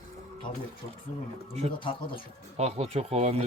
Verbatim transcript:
Tabii çok güzel oluyor. Bunda da takla da çok oluyor. Takla çok olan